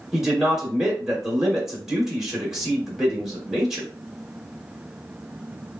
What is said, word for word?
He did not admit that the limits of duty should exceed the biddings of nature.